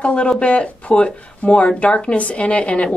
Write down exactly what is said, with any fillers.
a little bit, put more darkness in it, and it will